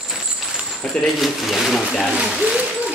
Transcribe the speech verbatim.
เขาจะได้ยินเสียงพี่น้องจ๋า